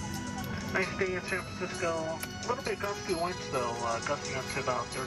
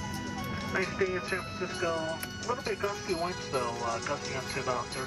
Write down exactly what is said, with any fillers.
Nice day in San Francisco. A little bit gusty winds though, uh, gusting up to about thirty.